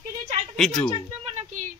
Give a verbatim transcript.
Itu.